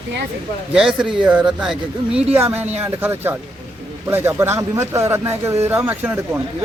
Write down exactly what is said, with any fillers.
Jayashree Rathnayake media மேனியாண்டு கதைச்சாள் பிள்ளைச்சு. அப்போ நாங்கள் விமத் ரத்நாயக்கு எதிராக ஆக்ஷன் எடுக்கணும்.